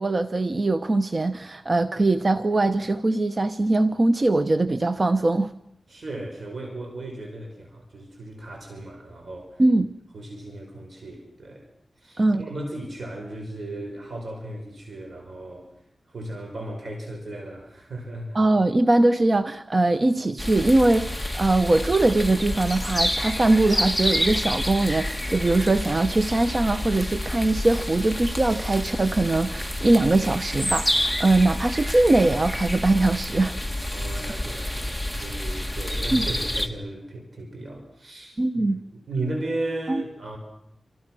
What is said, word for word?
多了，所以一有空闲，呃，可以在户外就是呼吸一下新鲜空气，我觉得比较放松。是是，我也我我也觉得那个挺好，就是出去踏青嘛，然后嗯呼吸新鲜空气，对。通常嗯，都自己去啊，就是号召朋友一起去，然后互相帮忙开车之类的。哦，一般都是要呃一起去，因为呃我住的这个地方的话，它散步的话只有一个小公园，就比如说想要去山上啊，或者是看一些湖，就必须要开车，可能一两个小时吧，嗯、哪怕是近的也要开个半小时。哦，了解了解，所以对，那确实开车挺挺必要的。嗯，你那边啊？